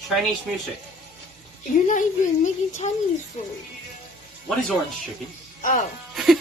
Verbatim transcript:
Chinese music. You're not even making Chinese food. What is orange chicken? Oh.